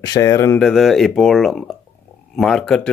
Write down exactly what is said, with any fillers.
ഷെയറിൻ്റെത് ഇപ്പോൾ മാർക്കറ്റ്